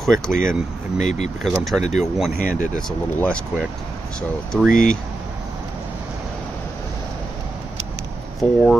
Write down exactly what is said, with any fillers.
quickly, and, and maybe because I'm trying to do it one-handed, it's a little less quick. So three, four,